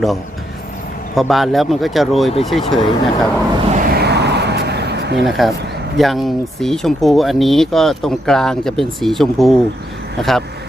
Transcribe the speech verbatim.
ดอกพอบานแล้วมันก็จะโรยไปเฉยๆนะครับนี่นะครับอย่างสีชมพูอันนี้ก็ตรงกลางจะเป็นสีชมพูนะครับ